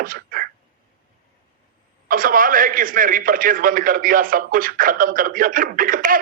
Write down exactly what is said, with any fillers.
हो सकता है। अब सवाल है कि इसने रीपरचेज बंद कर दिया, सब कुछ खत्म कर दिया, फिर बिकता